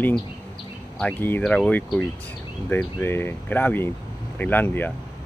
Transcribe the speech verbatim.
Aquí Dragovikovich desde Krabi, Tailandia.